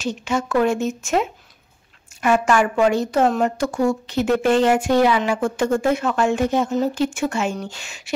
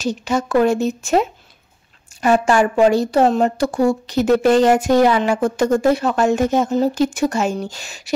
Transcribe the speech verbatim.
ঠিকঠাক করে দিচ্ছে। আর তারপরেই তো আমার তো খুব খিদে পেয়ে গেছে, রান্না করতে করতে সকাল থেকে এখনো কিচ্ছু খাইনি।